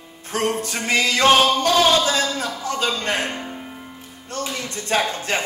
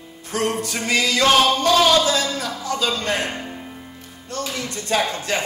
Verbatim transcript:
Prove to me you're more than other men. No need to tackle death